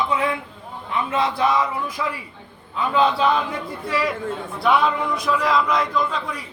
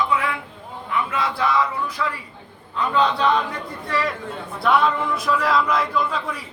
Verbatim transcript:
করেন আমরা যার অনুসারী, আমরা যার নেতৃত্বে যার অনুসরণে আমরা এই দলটা করি।